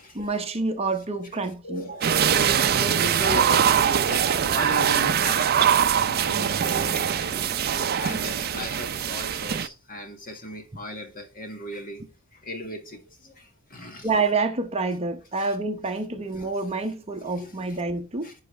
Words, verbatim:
mushy or too crunchy. I have tried those, and sesame oil at the end really elevates it. Yeah, I will have to try that. I have been trying to be more mindful of my diet too.